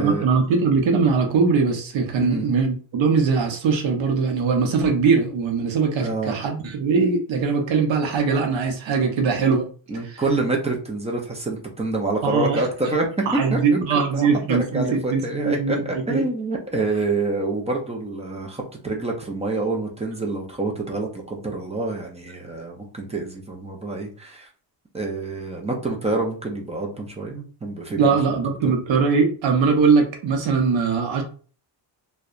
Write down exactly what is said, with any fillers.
انا نطيت قبل كده من على كوبري، بس كان م- الموضوع مش زي على السوشيال برضو، يعني هو المسافه كبيره، هو المسافه ك- اه. كحد كبير، لكن انا بتكلم بقى على حاجه، لا انا عايز حاجه كده حلوه. كل متر بتنزله تحس ان انت بتندم على قرارك اه اكتر. هتزيد اه كنت هتزيد خمسين هرجع لي ستين فوق سبعين تاني. متر كده. آه، وبرضو ال- خبطة رجلك في المية أول ما بتنزل، لو اتخبطت غلط لا قدر الله يعني آه، ممكن تأذي في الموضوع إيه. آه، نط من الطيارة ممكن يبقى أضمن شوية، بيبقى فيه لا لا، باراشوت ضبط وبتاع. بالطريقه ايه، اما انا بقول لك مثلا